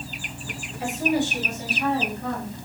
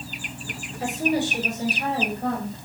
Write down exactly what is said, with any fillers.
As soon as she was entirely gone,